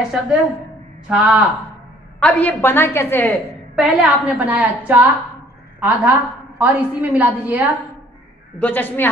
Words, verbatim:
शब्द छा। अब ये बना कैसे है, पहले आपने बनाया चा आधा और इसी में मिला दीजिए दो चश्मे